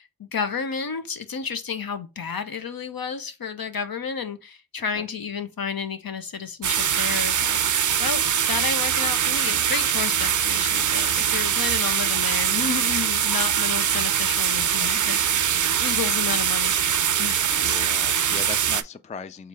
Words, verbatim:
Government, it's interesting how bad Italy was for their government and trying to even find any kind of citizenship there. Well, that ain't working out for me. It's a great tourist destination, but if you're planning on living there, not the most beneficial in this moment. It equals amount of money. Yeah, yeah, that's not surprising.